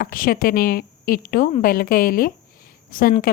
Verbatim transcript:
ಅಕ್ಷತೆನೆ ಇಟ್ಟು ಬಲಗೈಯಲ್ಲಿ ಸಂಕಲ್ಪ